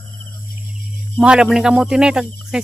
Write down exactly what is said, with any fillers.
Mahal man ng kamuti na, tag